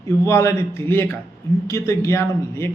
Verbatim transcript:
ఇవ్వాలని తెలియక, ఇంకిత జ్ఞానం లేక